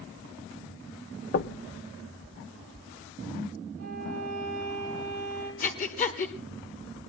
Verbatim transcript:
(no speech)